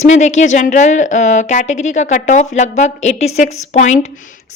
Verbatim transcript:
इसमें देखिए general category का कट ऑफ लगभग छियासी पॉइंट